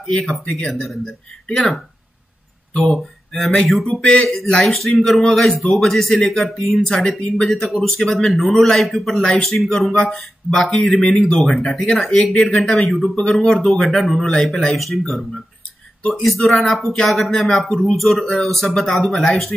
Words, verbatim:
एक हफ्ते के अंदर अंदर, ठीक है ना। तो मैं यूट्यूब पे लाइव स्ट्रीम करूंगा गाइस दो बजे से लेकर तीन साढ़े तीन बजे तक, और उसके बाद मैं नोनो लाइव के ऊपर लाइव स्ट्रीम करूंगा बाकी रिमेनिंग दो घंटा, ठीक है ना। एक डेढ़ घंटा मैं यूट्यूब पे करूंगा और दो घंटा नोनो लाइव पे लाइव स्ट्रीम करूंगा। तो इस दौरान आपको क्या करना है मैं आपको रूल्स और सब बता दूंगा। Live stream